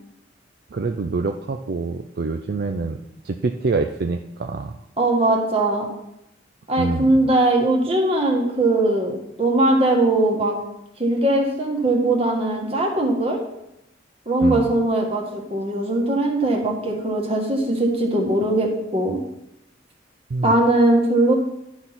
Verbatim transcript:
그래도 노력하고 또 요즘에는 지피티가 있으니까. 어, 맞아. 아니, 음, 근데 요즘은 그, 너 말대로 막 길게 쓴 글보다는 짧은 글? 그런 걸 음, 선호해가지고 요즘 트렌드에 맞게 글을 잘 쓸 수 있을지도 모르겠고. 음, 나는 블록